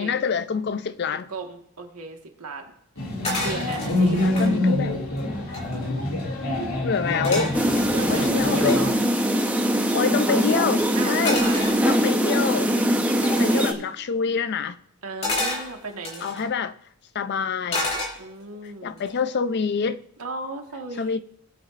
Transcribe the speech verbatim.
น่าจะเหลือกลมๆสิบล้านกลมโอเคสิบล้านเหลือแล้วโอ้ยต้องไปเที่ยวใช่ต้องไปเที่ยวไปเที่ยวแบบลักชัวรี่ด้วยนะเออเอาไปไหนเอาให้แบบสบายอยากไปเที่ยวสวีทอ๋อสวีท